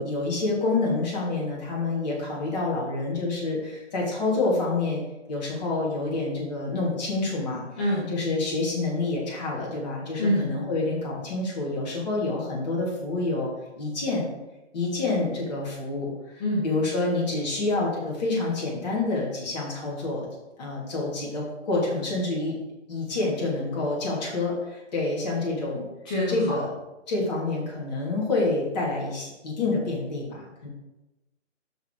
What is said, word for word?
有一些功能上面呢，他们也考虑到老人就是在操作方面有时候有点这个弄不清楚嘛，嗯，就是学习能力也差了，对吧？就是可能会有点搞不清楚，有时候有很多的服务有一键一键这个服务，比嗯如说你只需要这个非常简单的几项操作，呃，走几个过程，甚至于一键就能够叫车，对，像这种这真好。个这方面可能会带来一些一定的便利吧。嗯